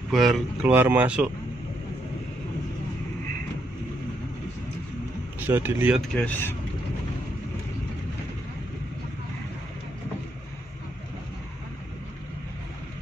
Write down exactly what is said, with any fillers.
bar keluar masuk. Bisa dilihat guys.